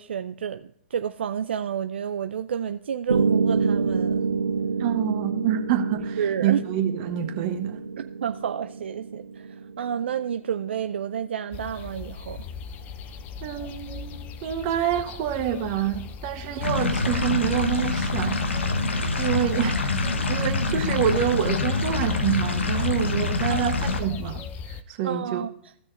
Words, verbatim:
选这这个方向了，我觉得我就根本竞争不过他们。哦，你是，可以的，你可以的。好，谢谢。啊，那你准备留在加拿大吗？以后？嗯，应该会吧，但是又其实没有那么想，因为因为就是我觉得我的工作还挺好的，但是我觉得加拿大太冷了，所以就哦，